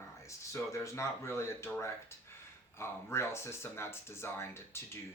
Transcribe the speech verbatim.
So there's not really a direct um, rail system that's designed to do